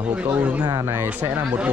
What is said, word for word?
Hồ Câu Hưng Hà này sẽ là một bộ